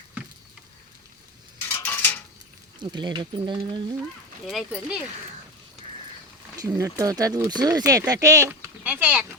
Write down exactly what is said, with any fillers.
ఇంకలేదా పిండి అందులో ఏదైపోయింది చిన్నట్టు అవుతుంది ఉడుసు చేతటే చేయాలి